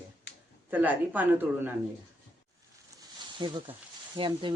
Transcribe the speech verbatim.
चला आधी पानं तोडून आणूया. हे बघा, हे आमचे